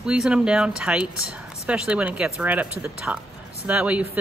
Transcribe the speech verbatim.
squeezing them down tight, especially when it gets right up to the top. So that way you